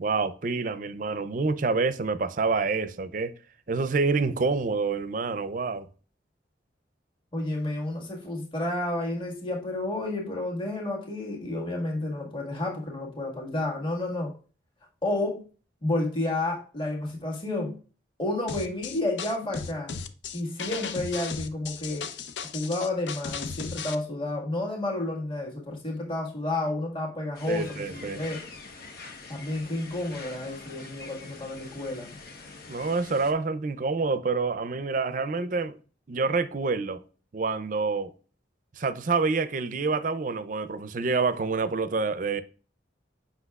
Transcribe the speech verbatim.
Wow, pila, mi hermano. Muchas veces me pasaba eso, ¿ok? Eso sí era incómodo, hermano. Wow. Óyeme, uno se frustraba y uno decía, pero oye, pero déjelo aquí. Y obviamente no lo puede dejar porque no lo puede apartar. No, no, no. O voltear la misma situación. Uno venía de allá para acá y siempre hay alguien como que jugaba de mal, siempre estaba sudado. No de mal olor ni nada de eso, pero siempre estaba sudado, uno estaba Sí, pegajoso, sí, que sí. sé yo. También qué incómodo era eso, Dios mío, cuando uno estaba en la escuela. No, eso era bastante incómodo, pero a mí, mira, realmente yo recuerdo cuando, o sea, tú sabías que el día iba a estar bueno cuando el profesor llegaba con una pelota de,